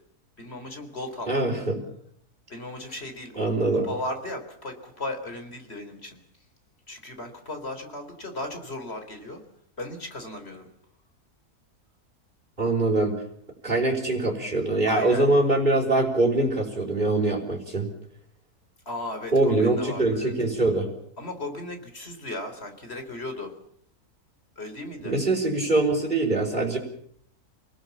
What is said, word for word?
Benim amacım gol almak. Benim amacım şey değil, o Anladım. kupa vardı ya, kupa kupa önemli değildi benim için. Çünkü ben kupa daha çok aldıkça daha çok zorlular geliyor. Ben hiç kazanamıyorum. Anladım. Kaynak için kapışıyordun. Ya o Aynen. zaman ben biraz daha goblin kasıyordum ya onu yapmak için. Aa evet, Goblin Goblin de okçu vardı. kraliçe kesiyordu. Ama Goblin de güçsüzdü ya, sanki direkt ölüyordu. Öyle değil miydi? Meselesi güçlü olması değil ya. Sadece